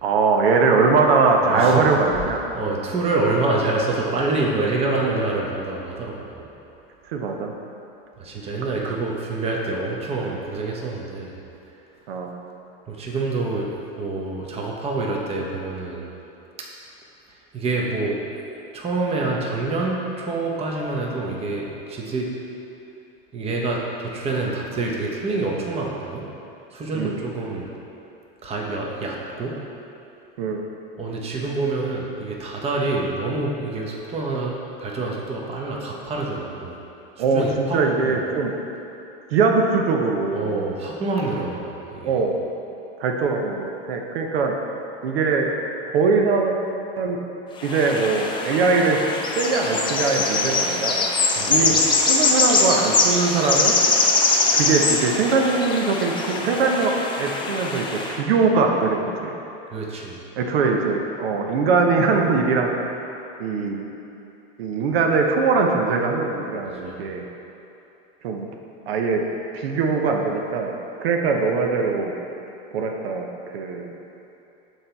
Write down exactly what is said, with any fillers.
어, 얘를 얼마나 잘 활용하냐. 어, 툴을 얼마나 잘 써서 빨리 이걸 해결하느냐를 본다고 하더라고. 그치, 맞아. 아, 진짜 옛날에 그거 준비할 때 엄청 고생했었는데. 어. 뭐 지금도 뭐 작업하고 이럴 때 보면은 이게 뭐 처음에 한 작년 초까지만 해도 이게 지티 얘가 도출해낸 답들이 되게 틀린 게 엄청 많거든요. 수준도 음. 조금 가벼 얕고. 음. 어 근데 지금 보면은 이게 다달이 너무 이게 속도나 발전하는 속도가 빨라 가파르더라고. 어 진짜 확, 이게 좀 기하급수적으로 어 확 늘어. 어 발전하는 것 같아. 그러니까 이게 거의 한 이제 뭐 에이아이를 쓰냐 안 쓰냐의 문제가 아니라 이 쓰는 사람과 안 쓰는 사람은 그게 이제 생산적인 생산성에 쓰면서 이제 비교가 안 되는 거지. 그렇지. 애초에 이제 어 인간이 하는 일이랑 이, 이 인간을 초월한 존재가 하는 일이랑 이게 좀 아예 비교가 안 되니까. 그러니까 너 말대로 뭐랄까 그